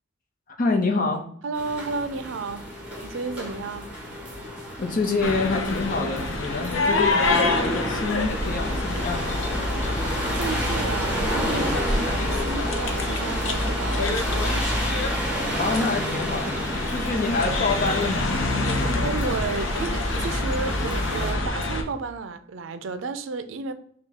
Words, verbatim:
嗨，你好，h e l l o h e l l o 你好，你最近怎么样？我最近还挺好的，你呢？你最近有没有新培养的兴趣爱好？最近啊，我最近有在新的培养一个英语。啊，那还挺好的。就是你还报班了吗？哦，我一其实我我打算报班来来着，但是因为